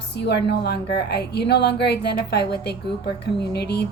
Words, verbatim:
you are no longer, I, you no longer identify with a group or community